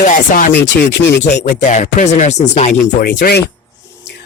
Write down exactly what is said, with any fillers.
U S Army to communicate with their prisoners since nineteen forty-three.